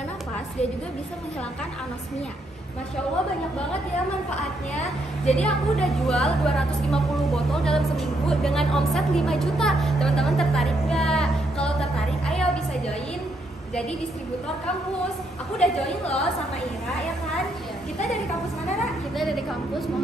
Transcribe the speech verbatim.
nafas, dia juga bisa menghilangkan anosmia. Masya Allah, banyak banget ya manfaatnya. Jadi aku udah jual dua ratus lima puluh botol dalam seminggu dengan omset lima juta. Teman-teman tertarik nggak? Kalau tertarik, ayo bisa join jadi distributor kampus. Aku udah join loh sama Ira, ya kan? Iya. Kita dari kampus mana, Ra? Kita dari kampus